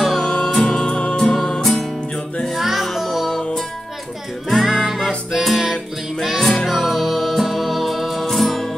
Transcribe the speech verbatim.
Yo te amo porque me amaste primero.